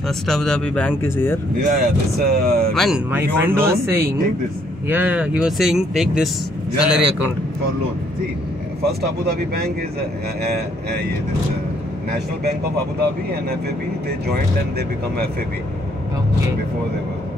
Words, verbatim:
First Abu Dhabi Bank is here. Yeah, yeah. This. Uh, Man, my friend was loan, saying. Take this. Yeah, he was saying take this yeah, salary account for loan. See, First Abu Dhabi Bank is uh, uh, uh, uh, this, uh, National Bank of Abu Dhabi and F A B. They joined and they become F A B. Okay. Before they were.